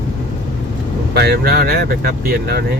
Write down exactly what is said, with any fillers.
ไปน้ำเล่านะไปขับเปลี่ยนแล้วเนี่ย